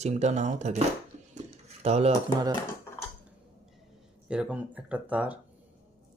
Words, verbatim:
সিমটা নাও থাকে তাহলে আপনারা এরকম একটা তার